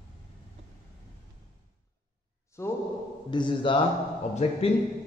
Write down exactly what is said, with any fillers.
So this is the object pin.